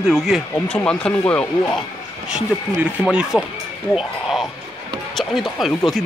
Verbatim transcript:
근데 여기에 엄청 많다는 거예요. 우와, 신제품도 이렇게 많이 있어. 우와, 짱이다. 여기 어디